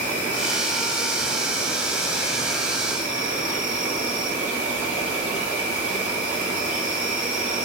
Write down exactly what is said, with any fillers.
(no speech)